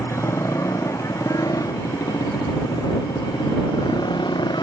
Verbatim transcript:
(no speech)